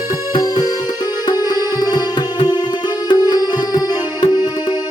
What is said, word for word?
(no speech)